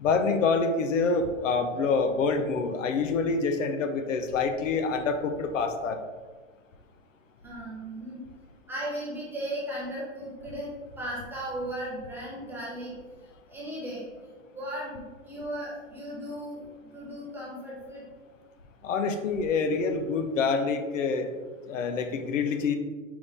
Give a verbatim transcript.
Burning garlic is a uh, blo- bold move. I usually just end up with a slightly undercooked pasta. Um, I will be take undercooked pasta over burnt garlic any day. What you you do to do comfort food? Honestly, a real good garlic, uh, uh, like a grilled cheese